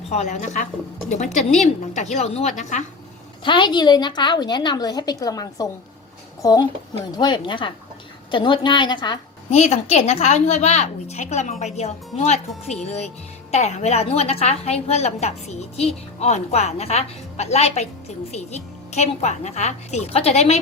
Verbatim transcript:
พอแล้วนะคะเดี๋ยวมันจะนิ่มหลังจากที่เรานวดนะคะถ้าให้ดีเลยนะคะอุ๋ยแนะนำเลยให้เป็นกระมังทรงโค้งเหมือนถ้วยแบบนี้ค่ะจะนวดง่ายนะคะนี่สังเกตนะคะเพื่อนว่าอุ๋ยใช้กระมังใบเดียวนวดทุกสีเลยแต่เวลานวดนะคะให้เพื่อนลำดับสีที่อ่อนกว่านะคะไล่ไปถึงสีที่เข้มกว่านะคะสีเขาจะได้ไม่